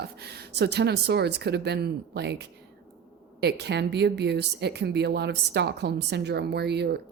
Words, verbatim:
So Ten of Swords could have been like, it can be abuse. It can be a lot of Stockholm syndrome where you're